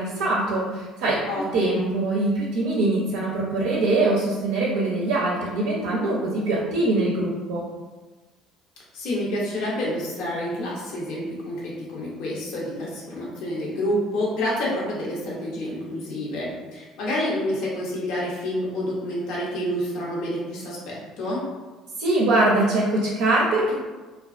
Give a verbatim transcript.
Passato. Sai, col tempo i più timidi iniziano a proporre idee o sostenere quelle degli altri, diventando così più attivi nel gruppo. Sì, mi piacerebbe illustrare in classe esempi concreti come questo di trasformazione del gruppo, grazie proprio a delle strategie inclusive. Magari mi sai consigliare film o documentari che illustrano bene questo aspetto? Sì, guarda, c'è Coach Carter